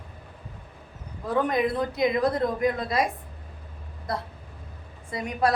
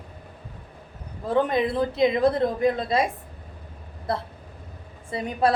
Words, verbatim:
വെറും എഴുന്നൂറ്റി എഴുപത് രൂപയുള്ളൂ ഗൈസ്. സെമി പല